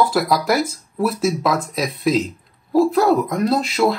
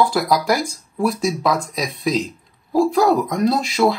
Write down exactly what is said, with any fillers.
software updates with the Buds F E, although I'm not sure